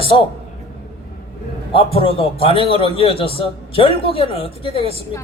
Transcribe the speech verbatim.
계속 앞으로도 관행으로 이어져서 결국에는 어떻게 되겠습니까?